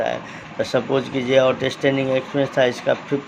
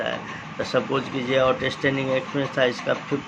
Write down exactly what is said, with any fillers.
है। तो सपोज कीजिए आउटस्टैंडिंग एक्सपेंस था इसका फिफ्टी